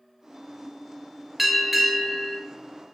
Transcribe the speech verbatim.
(no speech)